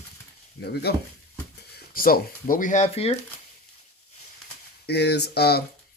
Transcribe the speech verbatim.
There we go. So what we have here is uh,